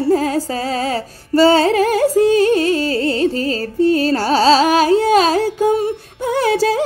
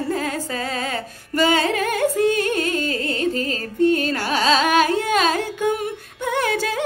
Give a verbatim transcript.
मनस वरसी विनायकं भज।